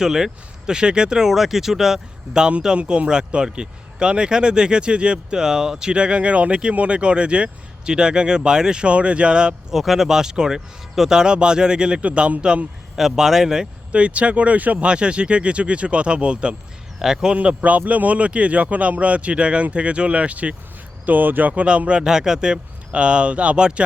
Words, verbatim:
চলে, তো সেক্ষেত্রে ওরা কিছুটা দাম টাম কম রাখতো আর কি। কারণ এখানে দেখেছি যে চিটাগাংয়ের অনেকেই মনে করে যে চিটাগাংয়ের বাইরের শহরে যারা ওখানে বাস করে তো তারা বাজারে গেলে একটু দাম টাম বাড়ায় নেয়, তো ইচ্ছা করে ওইসব ভাষা শিখে কিছু কিছু কথা বলতাম। এখন প্রবলেম হলো কি, যখন আমরা চিটাগাং থেকে চলে আসছি, তো যখন আমরা ঢাকাতে আবার